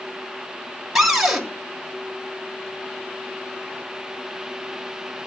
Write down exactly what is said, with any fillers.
(no speech)